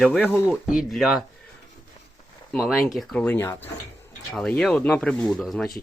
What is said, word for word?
Для вигулу і для маленьких кроленят. Але є одна приблуда. Значить,